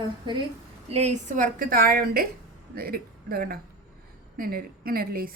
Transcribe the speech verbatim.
ഒരു lace work താഴെ ഉണ്ട്. ഒരു ഇത് കണ്ടോ, ഇങ്ങനെ ഒരു ഇങ്ങനെ ഒരു ലേസ്